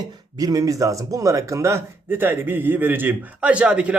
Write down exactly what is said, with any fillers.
bilmemiz lazım. Bunlar hakkında detaylı bilgiyi vereceğim. Aşağıdakiler